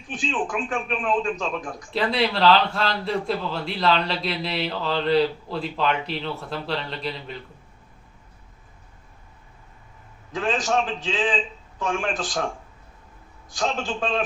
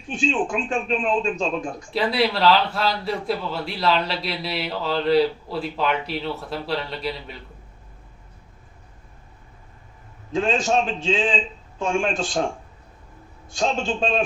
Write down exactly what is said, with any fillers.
ਤੁਸੀਂ ਹੁਕਮ ਕਰਦੇ ਹੋ ਮੈਂ ਉਹਦੇ ਮੁਤਾਬਕ ਗੱਲ ਕਰਾਂ। ਕਹਿੰਦੇ ਇਮਰਾਨ ਖਾਨ ਦੇ ਉੱਤੇ ਪਾਬੰਦੀ ਲਾਉਣ ਲੱਗੇ ਨੇ ਔਰ ਉਹਦੀ ਪਾਰਟੀ ਨੂੰ ਖਤਮ ਕਰਨ ਲੱਗੇ ਨੇ। ਬਿਲਕੁਲ ਜਵੇਦ ਸਾਹਿਬ, ਜੇ ਤੁਹਾਨੂੰ ਮੈਂ ਦੱਸਾਂ, ਸਭ ਤੋਂ ਪਹਿਲਾਂ